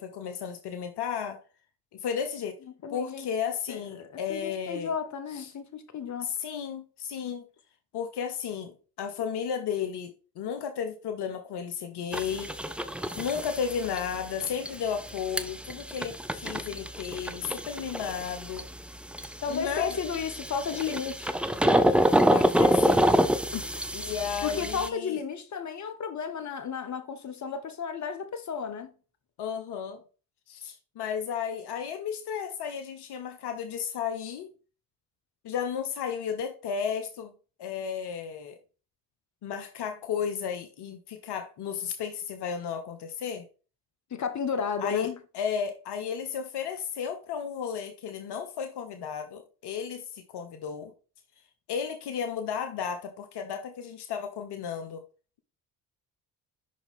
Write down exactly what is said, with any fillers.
foi começando a experimentar, e foi desse jeito. Porque, assim, Tem gente que é é... idiota, né? Tem gente que é idiota. Sim, sim. Porque, assim, a família dele nunca teve problema com ele ser gay, nunca teve nada, sempre deu apoio, tudo que ele quis ele teve, super mimado. Talvez tenha Nada. sido isso, falta de limite. E Porque falta de aí. limite também é um problema na, na, na construção da personalidade da pessoa, né? Aham. Mas aí, aí me estressa. Aí a gente tinha marcado de sair, já não saiu e eu detesto é, marcar coisa e, e ficar no suspense se vai ou não acontecer. Ficar pendurado, né? Aí, é, aí ele se ofereceu para um rolê que ele não foi convidado, ele se convidou. Ele queria mudar a data, porque a data que a gente estava combinando